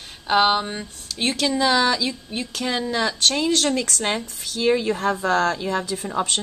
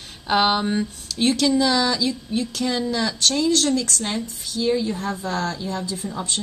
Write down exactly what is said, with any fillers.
Um, you can uh, you you can uh, change the mix length. Here you have uh, you have different options.